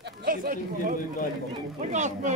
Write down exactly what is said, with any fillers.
Regarde-moi.